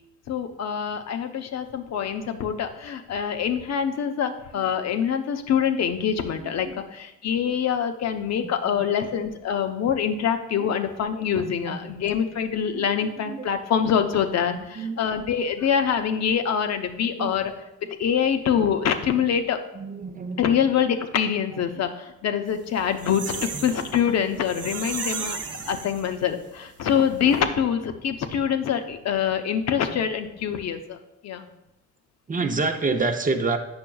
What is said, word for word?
So uh, I have to share some points about uh, uh, enhances uh, uh, enhances student engagement. Like uh, A I uh, can make uh, lessons uh, more interactive and fun using uh, gamified learning pa- platforms. Also there, uh, they they are having A R and V R with A I to stimulate uh, real world experiences. Uh, there is a chat booths to quiz students or remind them uh, assignments. Uh, so these tools keep students uh, uh, interested and curious. Uh, yeah. No, exactly. That's it, right?